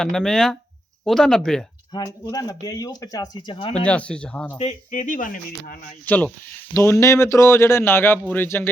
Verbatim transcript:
ਨਵੇਂ ਆ ਉਹਦਾ ਨੱਬੇ ਆ ਹਾਂ ਉਹਦਾ ਨੱਬੇ ਜੀ ਉਹ ਪਚਾਸੀ ਚ ਹਾਂ ਪਚਾਸੀ ਚ ਹਾਂ ਤੇ ਇਹਦੀ ਬਾਨਵੇਂ ਦੀ ਹਾਂ ਨਾ ਜੀ ਚਲੋ ਦੋਨੇ ਮਿੱਤਰੋ ਜਿਹੜੇ ਨਾਗਾ ਪੂਰੇ ਚੰਗੇ